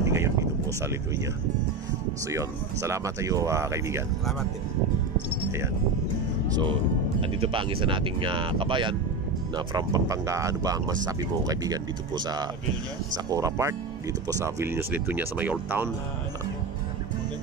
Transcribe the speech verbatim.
Ngayon dito po sa Lithuania. So yun, salamat tayo uh, kaibigan. Salamat din. Ayan. So, andito pa ang isa nating uh, kabayan na from Pampanga. Ano ba ang masasabi mo kaibigan dito po sa sa Cora Park, dito po sa Vilnius, Lithuania sa may Old Town? Uh,